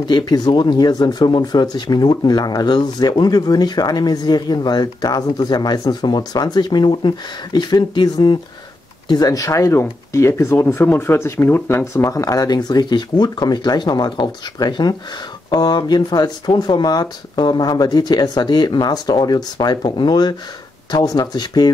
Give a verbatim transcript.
Die Episoden hier sind fünfundvierzig Minuten lang. Also das ist sehr ungewöhnlich für Anime-Serien, weil da sind es ja meistens fünfundzwanzig Minuten. Ich finde diesen... Diese Entscheidung, die Episoden fünfundvierzig Minuten lang zu machen, allerdings richtig gut, komme ich gleich nochmal drauf zu sprechen. Ähm, jedenfalls Tonformat ähm, haben wir D T S H D Master Audio zwei Punkt null, tausendachtzig p